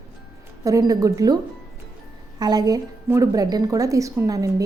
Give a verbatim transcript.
రెండు గుడ్లు అలాగే మూడు బ్రెడ్ని కూడా తీసుకున్నానండి.